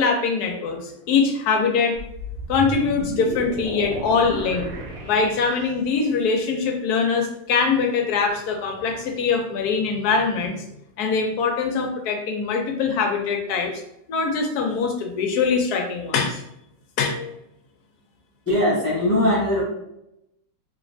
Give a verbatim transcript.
overlapping networks. Each habitat contributes differently yet all linked. By examining these relationships, learners can better grasp the complexity of marine environments and the importance of protecting multiple habitat types, not just the most visually striking ones. Yes, and you know another